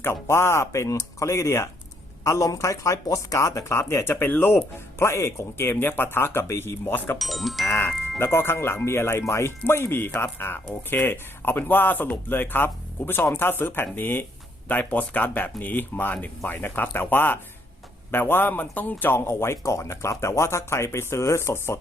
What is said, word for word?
กับว่าเป็นเขาเรียกอะไรอารมณ์คล้ายๆโปสการ์ดนะครับเนี่ยจะเป็นรูปพระเอกของเกมเนี้ยปะทะกับเบฮีมอสครับผมอ่าแล้วก็ข้างหลังมีอะไรไหมไม่มีครับอ่าโอเคเอาเป็นว่าสรุปเลยครับคุณผู้ชมถ้าซื้อแผ่นนี้ได้โปสการ์ดแบบนี้มาหนึ่งใบนะครับแต่ว่าแบบว่ามันต้องจองเอาไว้ก่อนนะครับแต่ว่าถ้าใครไปซื้อสด